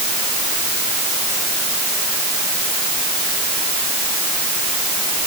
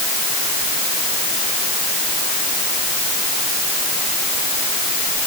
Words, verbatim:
(no speech)